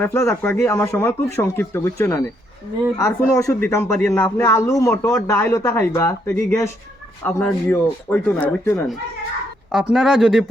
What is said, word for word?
plus আপনাকে আমার সময় খুব সংক্ষিপ্ত বুঝছো না আর কোনো ওষুধ দিতাম পারি না আপনি আলু মটর ডাইল ওটা খাইবা তো কি গ্যাস আপনার ওই তো না বুঝছো না আপনারা যদি